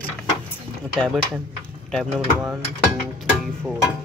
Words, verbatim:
Tab it and tab number one, two, three, four.